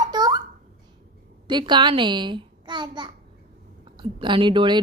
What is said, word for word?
तो ते कान आहे आणि डोळे